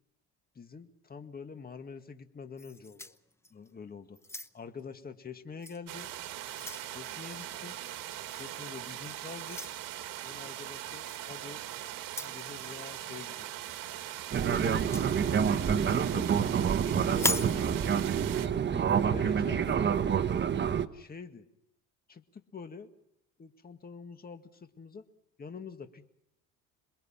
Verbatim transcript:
Bizim tam böyle Marmaris'e gitmeden önce oldu. Öyle oldu. Arkadaşlar Çeşme'ye geldi. Çeşme'ye gitti. Çeşme'de bir gün kaldık. Yani arkadaşlar hadi hadi güzel sevdik. Abbiamo intentato bordo quaranta popolazioni. Roma Fiumicino la bordo. Şeydi. Çıktık böyle. Çantamızı aldık sırtımıza. Yanımızda pik